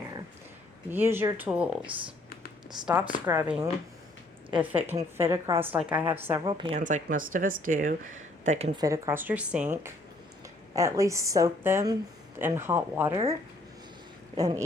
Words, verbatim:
there. Use your tools. Stop scrubbing. If it can fit across, like I have several pans, like most of us do, that can fit across your sink, at least soak them in hot water and